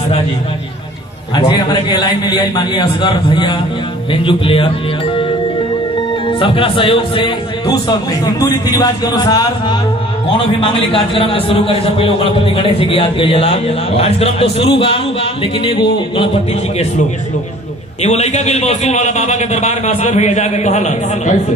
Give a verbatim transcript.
दादाजी आज हमारे के लाइन में लिया माननीय असगर भैया बेंजू प्लेयर सबका सहयोग से दो सौ में हिंदू रीति रिवाज के अनुसार कोनो भी मांगलिक कार्यक्रम के शुरू करे से पहले गणपति गणेश जी की याद करेला। कार्यक्रम तो शुरू बा लेकिन एगो गणपति जी के श्लोक एगो लड़का गेल बसु वाला बाबा के दरबार में असगर भैया जाके कहला